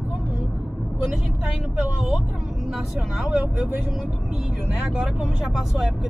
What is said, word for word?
comum. Quando a gente tá indo pela outra nacional, eu, eu vejo muito milho, né? Agora, como já passou a época